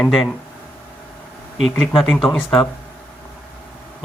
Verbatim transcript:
And then, i-click natin tong stop.